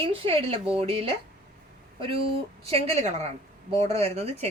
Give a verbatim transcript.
ഷെയ്ഡിലെ ബോഡിയിൽ ഒരു ചെങ്കൽ കളറാണ് ബോർഡർ വരുന്നത്.